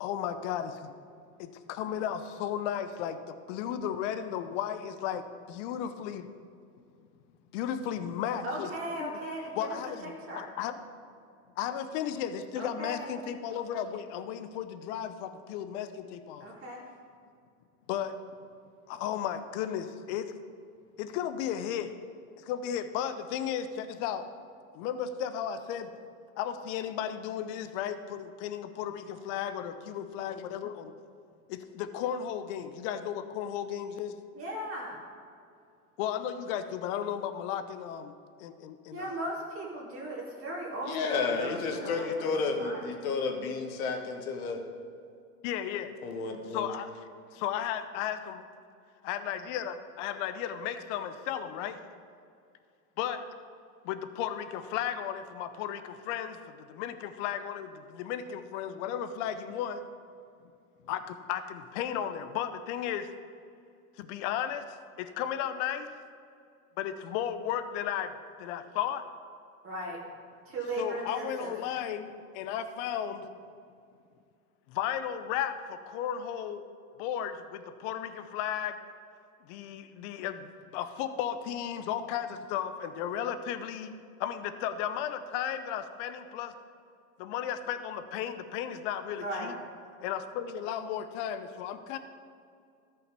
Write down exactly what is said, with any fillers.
Oh my God, it's, it's coming out so nice. Like the blue, the red, and the white is like beautifully, beautifully matched. Okay, okay. Well, I haven't, I, haven't, I haven't finished yet. They still got okay. masking tape all over. I'm waiting, I'm waiting for it to dry before I can peel the masking tape off. Okay. But, oh my goodness, it's, it's going to be a hit. It's going to be a hit. But the thing is, check this out. Remember, Steph, how I said, I don't see anybody doing this, right? Putting, painting a Puerto Rican flag or the Cuban flag, whatever. It's the cornhole games. You guys know what cornhole games is? Yeah. Well, I know you guys do, but I don't know about Malak and um. And, and, and yeah, most people do it. It's very old. Yeah, you just throw you throw the you throw the bean sack into the. Yeah, yeah. One, so one. I so I had I had some I had an idea to, I have an idea to make some and sell them, right? But with the Puerto Rican flag on it for my Puerto Rican friends, for the Dominican flag on it, with the Dominican friends, whatever flag you want, I could I can paint on there. But the thing is, to be honest, it's coming out nice, but it's more work than I than I thought. Right. Too late. So I went online and I found vinyl wrap for cornhole boards with the Puerto Rican flag, the the uh, uh, football teams, all kinds of stuff, and they're relatively. I mean, the the amount of time that I'm spending plus the money I spent on the paint, the paint is not really right. cheap, and I'm spending a lot more time, and so I'm kind of.